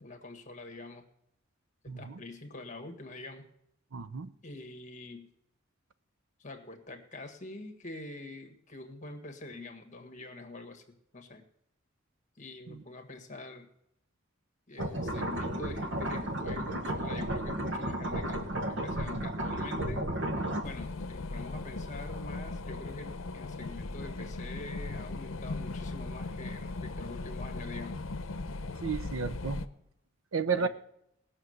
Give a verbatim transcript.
una consola, digamos, esta Ujú, Play cinco de la última, digamos. ujú. Y, o sea, cuesta casi que, que un buen P C, digamos, dos millones o algo así, no sé. Y me pongo a pensar, eh, o sea, el monto de gente que juega consola, yo creo que mucha la gente que aprecia, aunque actualmente, bueno, si nos ponemos a pensar más, yo creo que el, el segmento de P C ha aumentado muchísimo más que respecto a los últimos años, digamos. Sí, cierto. Es verdad,